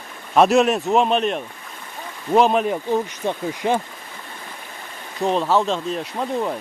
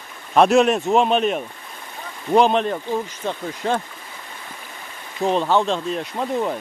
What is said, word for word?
Hadi öyle uvamalıyalım. Uvamalıyalım. Oluşsak kışa. Çoğul halda diye yaşmadı vay.